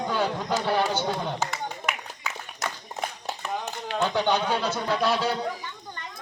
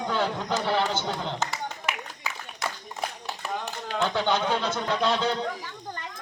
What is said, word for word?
Football খেলা অনুষ্ঠিত হলো। অর্থাৎ আজকের ম্যাচের দেখা হবে